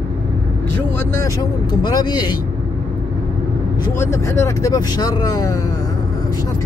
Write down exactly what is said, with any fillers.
الجو عندنا اش نقول لكم ربيعي، الجو عندنا بحال راك دابا في الشهر في الشهر